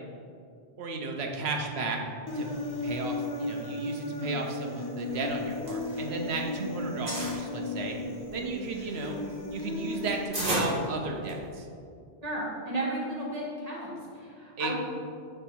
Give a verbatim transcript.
or, you know, that cash back to pay off, you know, you use it to pay off some of the debt on your car, and then that two hundred dollars, let's say, then you could, you know, you could use that to pay off other debts. Sure, and every little bit counts. It I